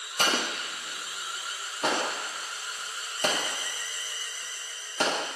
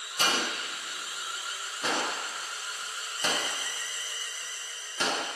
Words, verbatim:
(no speech)